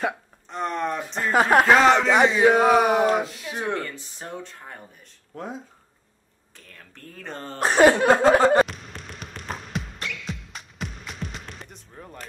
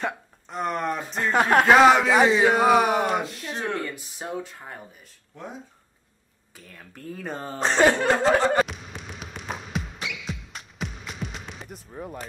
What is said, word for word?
Oh, dude, you got me! Oh, you guys are being so childish. What? Gambino. I just realized.